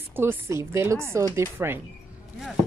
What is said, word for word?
Exclusive. They look so different.